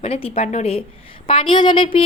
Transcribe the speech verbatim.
মানে তিপান্ন রে পানীয় জলের